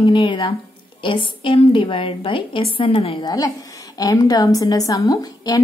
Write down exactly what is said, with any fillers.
ഇങ്ങനെ എഴുതാം S M divide by S N എന്ന് എഴുതാം അല്ലെ. M ടേംസിന്റെ സമ്മും N